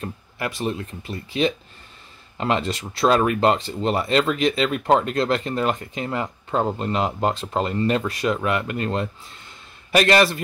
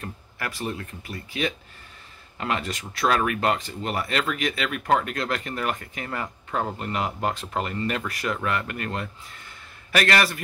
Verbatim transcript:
com absolutely complete kit. I might just try to rebox it. Will I ever get every part to go back in there like it came out? Probably not. The box will probably never shut right. But anyway, hey guys, if you